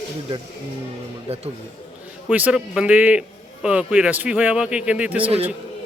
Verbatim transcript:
Death ਹੋ ਗਈ। ਕੋਈ ਸਰ ਬੰਦੇ ਕੋਈ ਅਰੈਸਟ ਵੀ ਹੋਇਆ ਵਾ ਕਿ ਕਹਿੰਦੇ ਇੱਥੇ ਸੋਚ